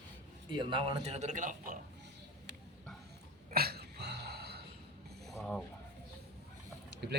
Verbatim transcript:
ఎందామని తిన దొరికిన